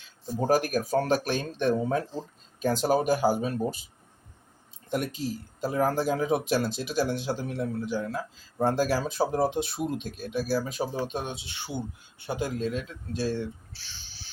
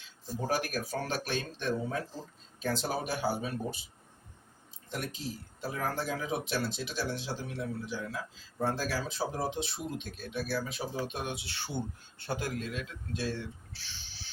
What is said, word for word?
ভোটাধিকার from the claim the woman would cancel out the husband votes. তাহলে কি, তাহলে রান দ্য গ্যামেট হচ্ছে চ্যালেঞ্জ, এটা চ্যালেঞ্জের সাথে মিলে মিলে যায় না। রান দ্য গ্যামেট শব্দের অর্থ শুরু থেকে, এটা গ্যামেট শব্দের অর্থ হচ্ছে সুর সাথে রিলেটেড, যে